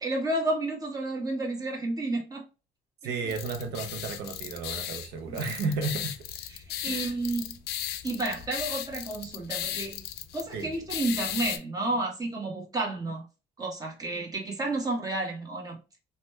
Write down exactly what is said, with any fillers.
Y los primeros dos minutos se van a dar cuenta que soy argentina. Sí, es un acento bastante reconocido, lo van a saber seguro. y, y para, te hago otra consulta, porque cosas sí. que he visto en internet, ¿no? Así como buscando cosas que, que quizás no son reales, ¿no? O no.